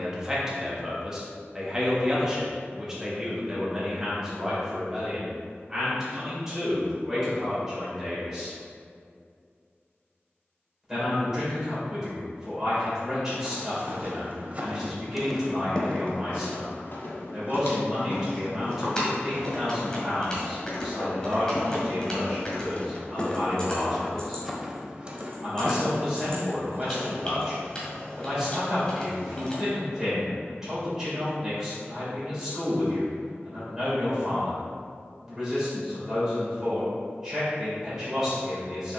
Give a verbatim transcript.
had effected their purpose, they hailed the other ship, in which they knew that there were many hands ripe for rebellion, and, coming to, the greater part joined Davis. "Then I will drink a cup with you, for I had wretched stuff for dinner, and it is beginning to lie heavy on my stomach. There was in money to the amount of fifteen thousand pounds, beside a large quantity of merchant goods and other valuable articles. I myself was sent for and questioned much, but I stuck up to you through thick and thin, and told the tchinovniks that I had been at school with you, and had known your father. The resistance of those in the fort checked the impetuosity of the assailants.